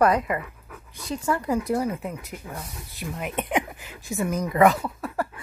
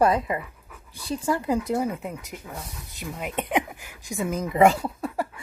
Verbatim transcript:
by her. She's not going to do anything to you. Well, she might. She's a mean girl.